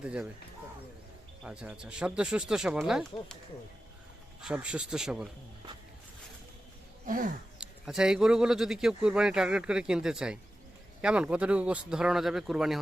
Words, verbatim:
যাবে। আচ্ছা আচ্ছা, সব তো সুস্থ সবল না? সব সুস্থ সবল। আচ্ছা, এই গরুগুলো যদি কেউ কুরবানি টার্গেট করে কিনতে চায়, কেমন কতটুকু ধরানো যাবে কুরবানি?